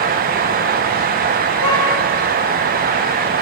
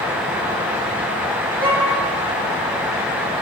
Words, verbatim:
(no speech)